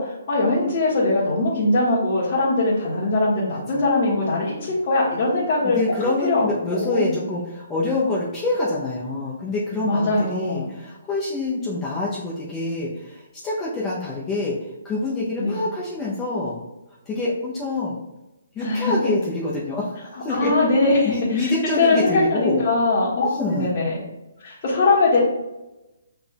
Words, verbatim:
아 여행지에서 내가 너무 긴장하고 사람들은 다 다른 사람들은 낯선 사람이고 나를 해칠 거야 이런 생각을 늘 꼭 할 필요 그런 묘 묘소에 없고 쪼끔 어려운 거를 피해 가잖아요. 근데 그런 마음들이 맞아요. 훨씬 좀 나아지고 되게 시작할 때랑 다르게 그분 얘기를 막 네. 하시면서 되게 엄청 유쾌하게 들리거든요. 되게 아 미 네. 미래적인 그때를 게 생각해 들리고 보니까 어 어. 네네. 그 사람에 대해